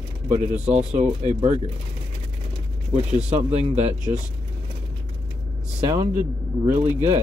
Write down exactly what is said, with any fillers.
but it is also a burger, which is something that just sounded really good.